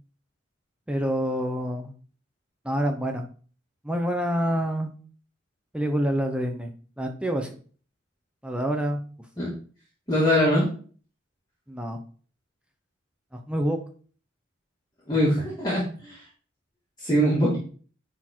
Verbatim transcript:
Pero no, eran buenas. Muy buenas películas las de Disney. Las antiguas, sí. Las de ahora, uf, Ah, los de ahora, ¿no? no, no, muy woke. Muy, sí, un poquito.